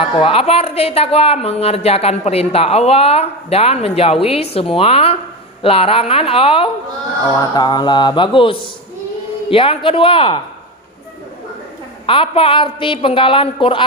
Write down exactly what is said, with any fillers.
Takwa. Apa arti takwa? Mengerjakan perintah Allah dan menjauhi semua larangan Allah Ta'ala. Bagus. Yang kedua, apa arti penggalan Quran?